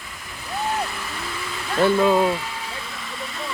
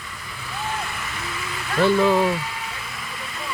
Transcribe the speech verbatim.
Hello.